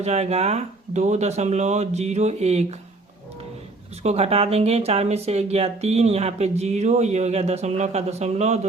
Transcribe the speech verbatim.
हो जाएगा दो दशमलव जीरो एक, उसको घटा देंगे, चार में से एक गया तीन, यहाँ पे जीरो, ये हो गया दशमलव का दशमलव,